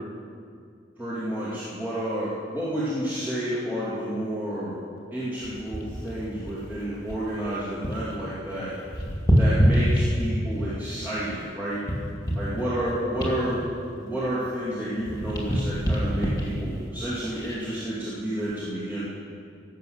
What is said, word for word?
Pretty much. What are what would you say are the more integral things within an organized event like that that makes people excited, right? Like what are what are what are things that you've noticed that kind of make people essentially interested to be there to begin?